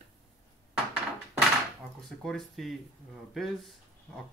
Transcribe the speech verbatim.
Ako se koristi bez,